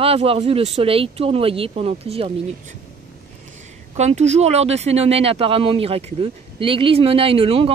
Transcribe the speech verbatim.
avoir vu le soleil tournoyer pendant plusieurs minutes. Comme toujours lors de phénomènes apparemment miraculeux, l'église mena une longue